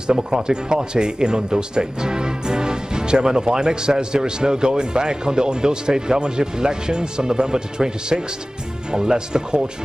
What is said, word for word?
Democratic Party in Ondo State. Chairman of I N E C says there is no going back on the Ondo State governorship elections on November the twenty-sixth unless the court